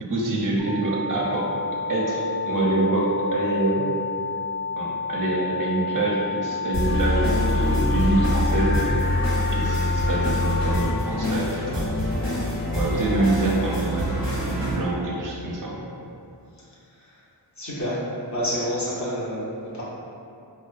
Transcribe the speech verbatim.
Du coup, si je devais avoir, être, on va dire, voir, aller, euh, enfin, aller à une plage, ce serait une plage de d'une île française et ce serait dans dans le Cantal, et cetera. Ou à côté de Lucerne, par exemple, ou Melun, quelque chose comme ça. Super. Bah, c'est vraiment sympa de, de parler.